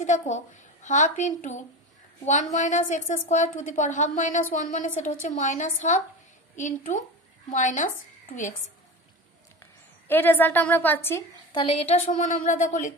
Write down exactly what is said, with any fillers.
দেখো half into one minus x square to the power half minus one মানে সেটা হচ্ছে minus half into minus two x. এই result আমরা পাচ্ছি। তাহলে এটা সমান আমরা দেখো